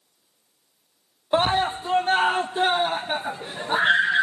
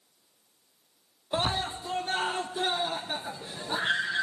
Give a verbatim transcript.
Vai, astronauta!